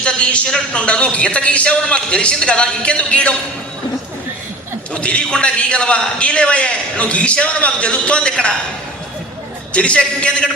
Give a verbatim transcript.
గీత గీసినట్టుండదు. గీత గీసేవాడు మాకు తెలిసింది కదా, ఇంకెందుకు గీయడం? నువ్వు తెలియకుండా గీయగలవా? గీయలేవయ్యే. నువ్వు గీసేవని మాకు తెలుస్తోంది ఇక్కడ, తెలిసాక ఇంకెందుకంటే